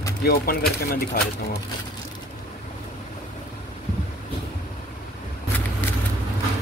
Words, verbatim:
ये ओपन करके मैं दिखा देता हूँ आपको।